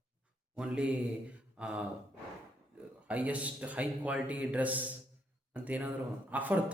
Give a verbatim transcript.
only highest high quality dress ಅಂತೇನಾದರೂ offer